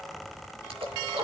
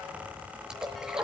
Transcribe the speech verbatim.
(no speech)